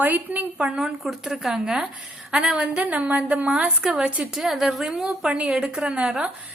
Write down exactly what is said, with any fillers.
Whitening பண்ணோன்னு கொடுத்துருக்காங்க. ஆனா வந்து நம்ம அந்த மாஸ்கை வச்சுட்டு அதை ரிமூவ் பண்ணி எடுக்கிற நேரம்